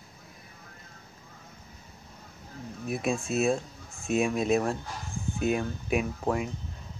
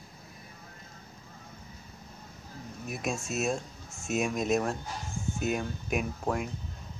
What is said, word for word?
You can see here C M eleven, C M ten point